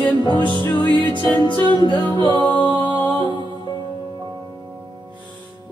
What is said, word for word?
全不属于真正的我。